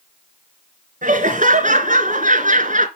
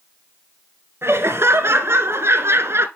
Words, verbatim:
(no speech)